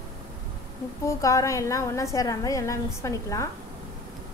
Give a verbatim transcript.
உப்பு காரம் எல்லாம் ஒன்றா சேர்ற மாதிரி எல்லாம் மிக்ஸ் பண்ணிக்கலாம்.